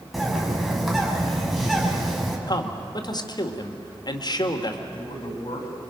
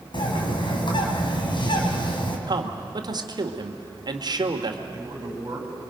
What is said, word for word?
Come, let us kill him and show that we were the work.